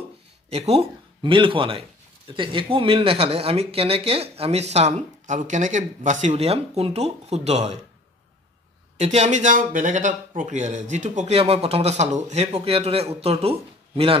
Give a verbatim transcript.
একো মিল খোৱা নাই এতিয়া একো মিল নেখালে আমি কেনেকে আমি চাম আৰু কেনেকে বাছি উলিয়াম কোনটো শুদ্ধ হয় এতিয়া আমি যাও বেলেগ এটা প্ৰক্ৰিয়াৰে যেটো প্ৰক্ৰিয়া মই প্ৰথমতে চালো সেই প্ৰক্ৰিয়াটোৰে উত্তৰটো মিলা